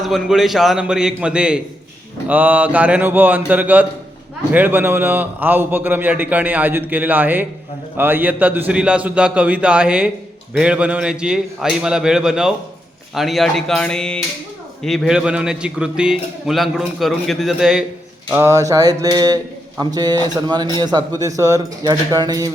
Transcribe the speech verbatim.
बनगुळे शाळा नंबर एक मध्ये कार्यानुभव अंतर्गत भेळ बनवणं हा उपक्रम या ठिकाणी आयोजित केलेला आहे। इयत्ता दुसरीला सुद्धा कविता आहे भेळ बनवण्याची, आई मला भेळ बनव, आणि या ठिकाणी ही भेळ बनवण्याची कृती मुलांकडून करून घेतली जाते। शाळेतले आमचे सन्माननीय सातपुते सर या ठिकाणी